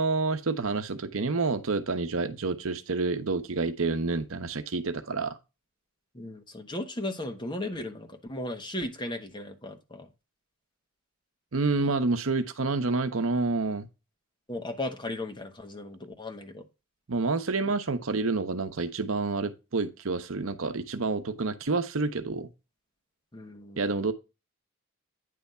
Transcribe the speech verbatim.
の人と話した時にもトヨタに常駐してる同期がいてうんぬんって話は聞いてたから。うん、その常駐がそのどのレベルなのかって、もう週いつかいなきゃいけないのかとか。うん、まあでも週いつかなんじゃないかな。もうアパート借りろみたいな感じなのかわかんないけど。まあ、マンスリーマンション借りるのがなんか一番あれっぽい気はする。なんか一番お得な気はするけど。うん、いやでもど